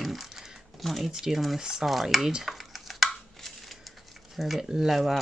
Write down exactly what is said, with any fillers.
I want you to do them on the side. They're a bit lower